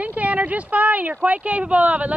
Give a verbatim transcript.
Tanner, just fine. You're quite capable of it.